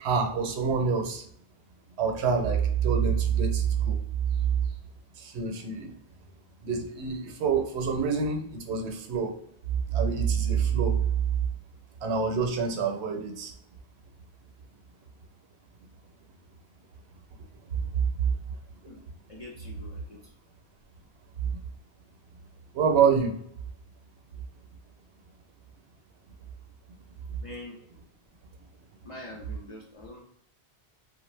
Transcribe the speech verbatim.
her or someone else, I'll try and like tell them to let it go. So she this for for some reason it was a flaw. I mean it is a flaw and I was just trying to avoid it. I get you, bro. I get you. What about you? Man, mine has been just I don't